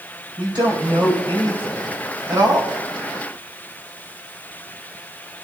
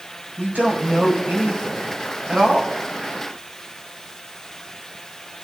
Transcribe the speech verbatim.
We don't know anything at all.